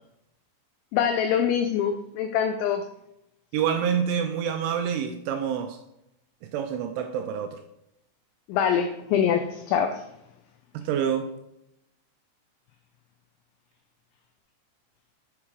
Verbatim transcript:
Vale, lo mismo, me encantó. Igualmente, muy amable y estamos, estamos en contacto para otro. Vale, genial, chao. Hasta luego.